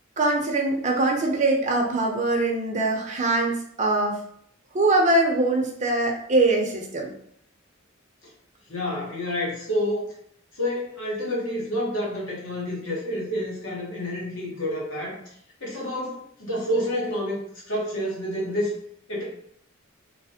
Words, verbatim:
Concentrat- uh, concentrate our power in the hands of whoever owns the A I system. Yeah, you're right. So, so ultimately, it's not that the technology is, def- is, is kind of inherently good or bad. It's about the social economic structures within which it